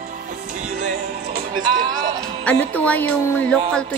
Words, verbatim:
Ano to nga yung local to